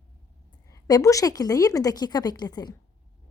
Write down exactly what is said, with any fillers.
Ve bu şekilde yirmi dakika bekletelim.